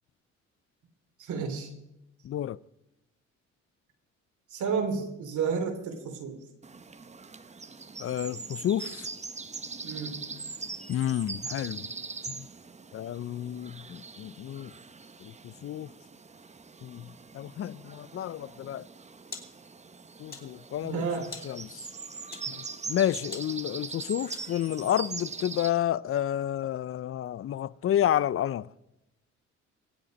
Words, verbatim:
ماشي. دورك. سبب ظاهرة الخسوف. آه الخسوف. مم. امم حلو. أم... م- الكسوف. مم. أنا أنا بتلخبط دلوقتي. كسوف القمر وكسوف ها. الشمس. ماشي. ال- الكسوف إن الأرض بتبقى آه مغطية على القمر.